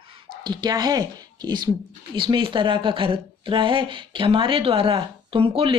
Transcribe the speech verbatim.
कि क्या है कि इस इसमें इस तरह का खतरा है कि हमारे द्वारा तुमको ले